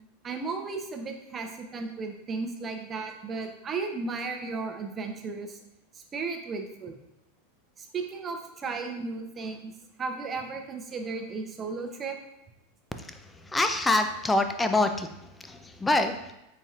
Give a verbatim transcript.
I'm always a bit hesitant with things like that, but I admire your adventurous spirit with food. Speaking of trying new things, have you ever considered a solo trip? I have thought about it, but